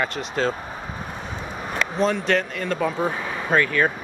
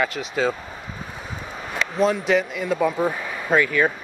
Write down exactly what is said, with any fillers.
Scratches too. One dent in the bumper right here.